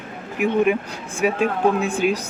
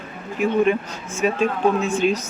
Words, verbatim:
фігури святих повний зріст.